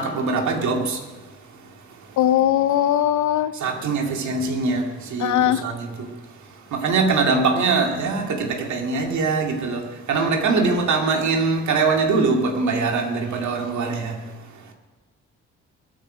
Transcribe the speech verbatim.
beberapa jobs. Oh. Saking efisiensinya si uh. perusahaan itu. Makanya kena dampaknya ya ke kita-kita ini aja gitu loh. Karena mereka lebih utamain karyawannya dulu buat pembayaran daripada orang luarnya.